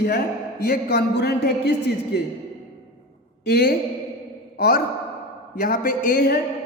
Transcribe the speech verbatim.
है ये कॉन्ग्रुएंट है किस चीज के, ए और यहाँ पे ए है